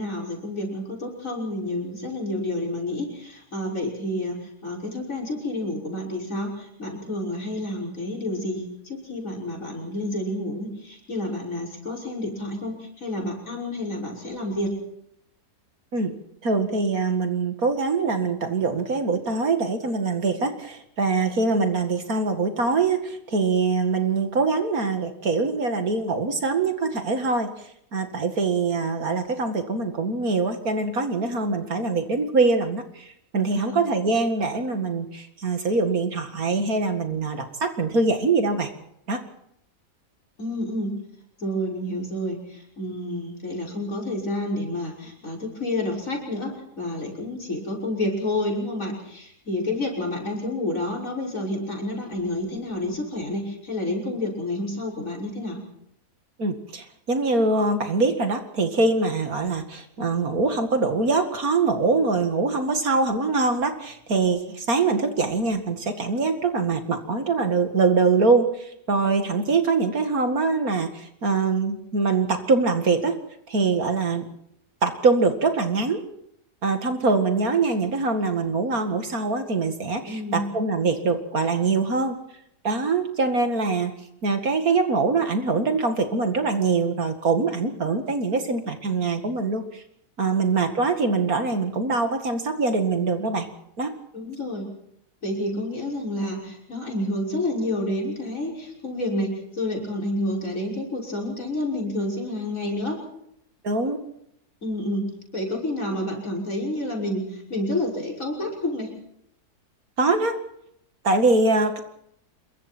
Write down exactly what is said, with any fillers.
nào, rồi công việc nó có tốt không, thì nhiều rất là nhiều điều để mà nghĩ. Ờ, vậy thì, ờ, ờ, cái thói quen trước khi đi ngủ của bạn thì sao? Bạn thường là hay làm cái điều gì trước khi bạn mà bạn lên giường đi ngủ ấy? Như là bạn, à, s có xem điện thoại không? Hay là bạn ăn, hay là bạn sẽ làm việc? Ừm, thường thì, à, mình cố gắng là mình tận dụng cái buổi tối để cho mình làm việc á. Và khi mà mình làm việc xong vào buổi tối á, thì mình cố gắng là, kiểu giống như là, đi ngủ sớm nhất có thể thôi. À, tại vì, à, gọi là, cái công việc của mình cũng nhiều á, cho nên có những cái hôm mình phải làm việc đến khuya lận đó. Mình thì hổng có thời À. gian để mà mình, à, sử dụng điện thoại hay là mình, à, đọc sách, mình thư giãn gì đâu bạn. Đó. Ừm, ừm, rồi, mình hiểu rồi. Ừm, vậy là không có thời gian để mà, à, thức khuya đọc sách nữa, và lại cũng chỉ có công việc thôi, đúng không bạn? Thì cái việc mà bạn đang thiếu ngủ đó, nó bây giờ hiện tại nó đang ảnh hưởng như thế nào đến sức khỏe này, hay là đến công việc của ngày hôm sau của bạn như thế nào? Ừm, giống như, ơ, bạn biết rồi đó, thì khi mà, gọi là, ờ, ngủ hông có đủ giấc, khó ngủ, rồi ngủ hông có sâu, hổng có ngon đó, thì sáng mình thức dậy nha, mình sẽ cảm giác rất là mệt mỏi, rất là đừ lừ đừ luôn. Rồi thậm chí có những cái hôm á là, ờ, mình tập trung làm việc á, thì, gọi là, tập trung được rất là ngắn. Ờ, thông thường mình nhớ nha, những cái hôm nào mình ngủ ngon, ngủ sâu á, thì mình sẽ tập trung Ừm. làm việc được, gọi là, nhiều hơn. Đó, cho nên là, à, cái cái giấc ngủ nó ảnh hưởng đến công việc của mình rất là nhiều, rồi cũng ảnh hưởng tới những cái sinh hoạt hàng ngày của mình luôn. Ờ, mình mệt quá thì mình rõ ràng mình cũng đâu có chăm sóc gia đình mình được đâu bạn, đó. Đúng rồi. Vậy thì có nghĩa rằng là nó ảnh hưởng rất là nhiều đến cái công việc này, rồi lại còn ảnh hưởng cả đến cái cuộc sống cá nhân bình thường sinh hoạt hàng ngày nữa. Đúng. Ừm, ừm. Vậy có khi nào mà bạn cảm thấy như là mình mình rất là dễ cáu gắt không này? Có đó, tại vì, ờ